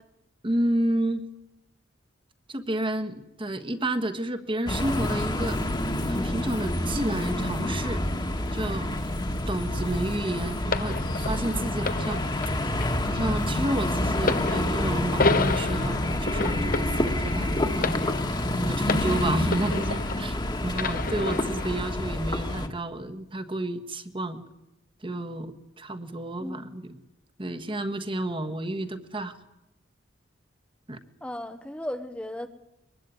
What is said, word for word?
嗯，就别人的一般的就是别人生活的一个很平常的自然尝试，就懂几门语言，然后发现自己好像好像其实我自己也没有那么能学好，就是成就吧。然后对我自己的要求也没有太高，太过于期望，就差不多吧。就对，现在目前我我英语都不太好。嗯。呃，可是我是觉得